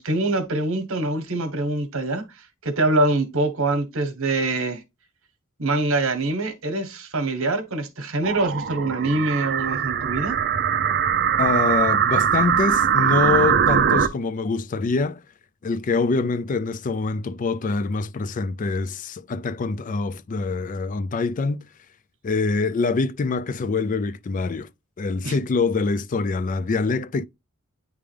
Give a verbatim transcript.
tengo una pregunta, una última pregunta ya, que te he hablado un poco antes de manga y anime. ¿Eres familiar con este género? ¿Has visto algún anime alguna vez en tu vida? Ah, bastantes, no tantos como me gustaría. El que obviamente en este momento puedo tener más presente es Attack on, of the, uh, on Titan, eh, la víctima que se vuelve victimario, el ciclo de la historia, la dialéctica